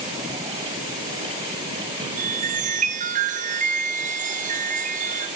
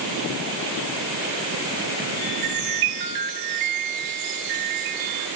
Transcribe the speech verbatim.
(no speech)